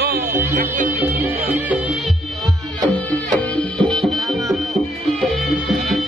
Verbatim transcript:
Oh,